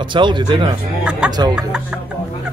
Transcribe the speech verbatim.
I told you, didn't I? I told you.